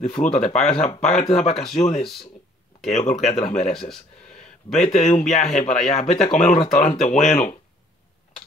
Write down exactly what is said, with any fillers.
disfrútate, págate, págate esas vacaciones que yo creo que ya te las mereces. Vete de un viaje para allá, vete a comer a un restaurante bueno,